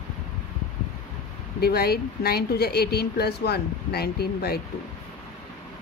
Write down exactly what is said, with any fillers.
Divide nine to the eighteen plus one, nineteen by two.